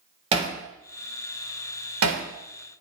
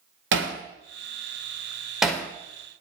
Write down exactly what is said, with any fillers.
(no speech)